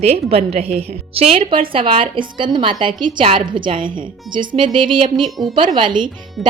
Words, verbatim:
बन रहे हैं। शेर पर सवार स्कंद माता की चार भुजाएं हैं, जिसमें देवी अपनी ऊपर वाली